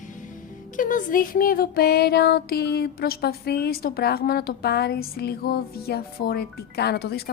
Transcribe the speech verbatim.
Και μας δείχνει εδώ πέρα ότι προσπαθείς το πράγμα να το πάρεις λίγο διαφορετικά, να το δεις